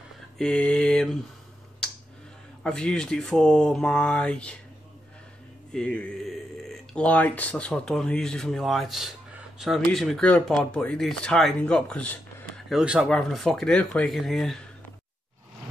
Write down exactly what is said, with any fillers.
Um, I've used it for my uh, lights, that's what I've done, I used it for my lights. So I'm using my griller pod, but it needs tightening up because it looks like we're having a fucking earthquake in here.